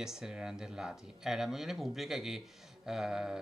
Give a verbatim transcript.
essere randellati. È la opinione pubblica che eh,